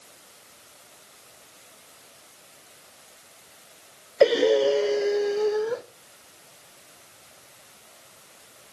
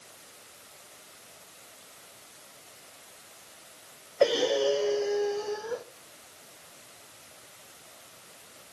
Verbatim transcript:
(no speech)